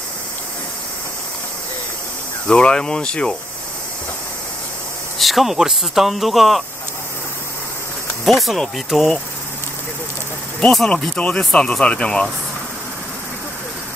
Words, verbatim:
ドラえもん仕様。しかもこれスタンドがボスの微糖ボスの微糖でスタンドされてます。